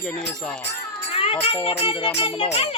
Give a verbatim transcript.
గణేశ కొప్పవరం గ్రామంలో